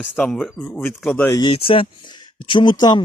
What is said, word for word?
Там відкладає яйце. Чому там?